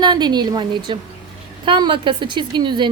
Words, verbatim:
deneyelim anneciğim. Tam makası çizginin üzerine